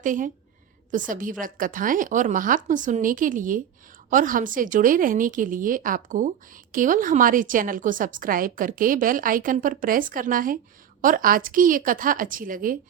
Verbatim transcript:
हैं तो सभी व्रत कथाएं और महात्मा सुनने के लिए और हमसे जुड़े रहने के लिए आपको केवल हमारे चैनल को सब्सक्राइब करके बेल आइकन पर प्रेस करना है। और आज की ये कथा अच्छी लगे